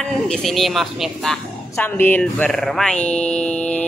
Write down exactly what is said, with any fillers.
Di sini Mas Miftah sambil bermain.